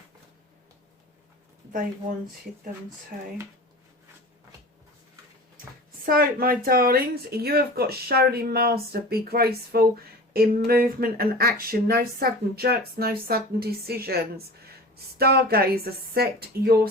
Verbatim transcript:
they wanted them to. So, my darlings, you have got Shaolin Master. Be graceful in movement and action. No sudden jerks, no sudden decisions. Stargazer, set your